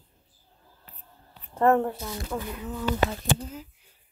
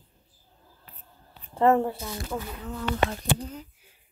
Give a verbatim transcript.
Tamam, sen onu fark edin.